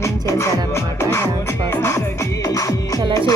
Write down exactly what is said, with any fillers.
చేశారనమాట డాన్స్ కోసం. చాలా